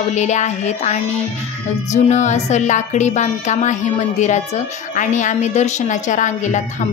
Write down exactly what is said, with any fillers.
लावलेले आहेत आणि जुनं असं लाकडी बांधकाम आहे मंदिराचं आणि आम्ही दर्शनाच्या रांगेला थांब